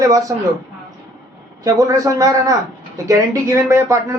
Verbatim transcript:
बात समझो, क्या बोल रहे समझ में आ रहा है ना। तो गारंटी गिवन बाय पार्टनर